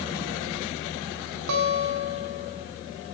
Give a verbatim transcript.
(no speech)